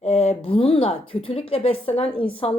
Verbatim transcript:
Eee, bununla, kötülükle beslenen insanlar